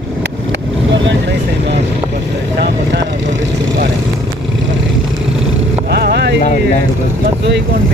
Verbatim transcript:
Noi sembra facciamo tanto dove scoppare. Ah, ma zoe con